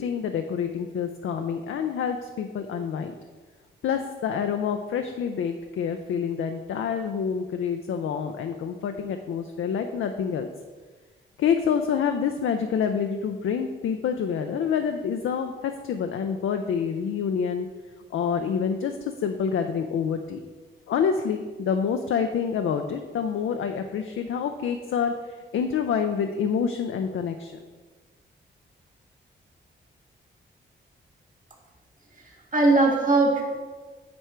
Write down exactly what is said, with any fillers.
Seeing the decorating feels calming and helps people unwind. Plus, the aroma of freshly baked cake filling the entire home creates a warm and comforting atmosphere like nothing else. Cakes also have this magical ability to bring people together, whether it is a festival and birthday, reunion, or even just a simple gathering over tea. Honestly, the most I think about it, the more I appreciate how cakes are intertwined with emotion and connection. I love how